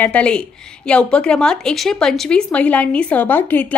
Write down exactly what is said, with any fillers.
करण्यात आले। या उपक्रमात एकशे पंचवीस महिलांनी सहभाग घेतला।